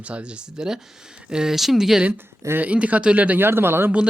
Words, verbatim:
sadece sizlere. Ee, şimdi gelin e, indikatörlerden yardım alalım. Bunda